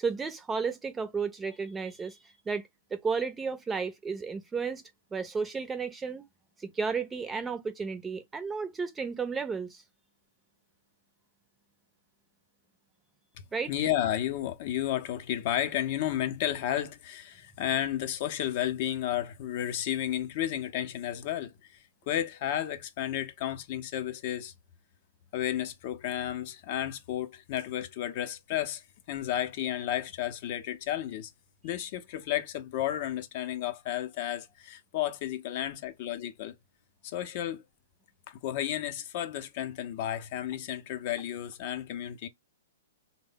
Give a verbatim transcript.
So, this holistic approach recognizes that the quality of life is influenced by social connection, security, and opportunity, and not just income levels, right? Yeah, you you are totally right. And you know, mental health and the social well-being are receiving increasing attention as well. Kuwait has expanded counseling services, awareness programs, and support networks to address stress, anxiety, and lifestyle-related challenges. This shift reflects a broader understanding of health as both physical and psychological. Social cohesion is further strengthened by family-centered values and community